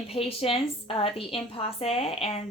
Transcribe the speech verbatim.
patience uh, the impasse and